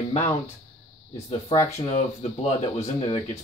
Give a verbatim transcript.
amount is the fraction of the blood that was in there that gets